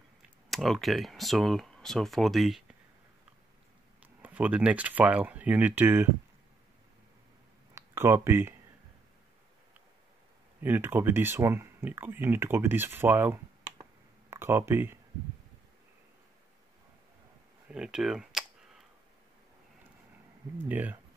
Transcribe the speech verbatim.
Okay, so so for the for the next file you need to copy you need to copy this one you need to copy this file, copy, you need to yeah